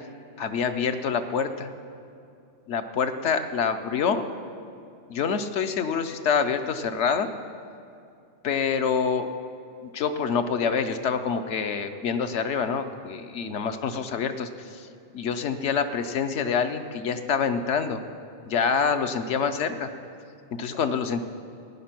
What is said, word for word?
había abierto la puerta. La puerta la abrió. Yo no estoy seguro si estaba abierta o cerrada, pero yo pues no podía ver. Yo estaba como que viendo hacia arriba, ¿no? Y, y nada más con los ojos abiertos. Y yo sentía la presencia de alguien que ya estaba entrando. Ya lo sentía más cerca. Entonces cuando lo sentí,